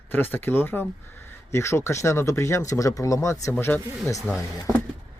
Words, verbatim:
триста кілограм. Якщо качне на добрій ямці, може проламатися, може, не знаю я.